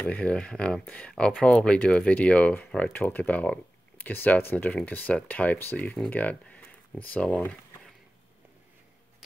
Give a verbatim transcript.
over here. Um, I'll probably do a video where I talk about cassettes and the different cassette types that you can get and so on.